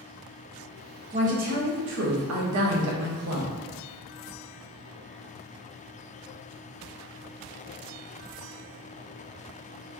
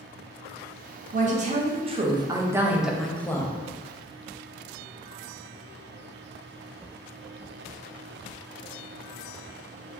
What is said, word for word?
Why, to tell you the truth, I dined at my club.